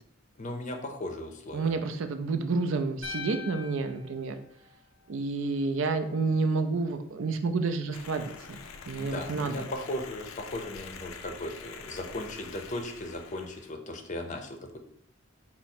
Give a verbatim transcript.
Но у меня похожие У условия. меня просто это будет грузом сидеть на мне, например, и я не могу, не смогу даже расслабиться. Мне вот Да, у меня надо. похожий похожий момент, вот как вот, э, закончить до точки, закончить вот то, что я начал. Такой